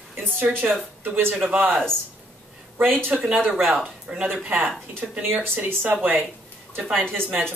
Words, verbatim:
in search of the Wizard of Oz. Ray took another route, or another path. He took the New York City subway to find his magical